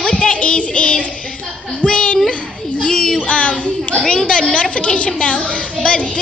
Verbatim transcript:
What that is is when you um ring the notification bell, but